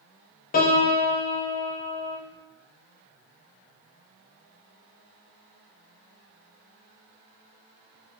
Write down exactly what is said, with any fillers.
(no speech)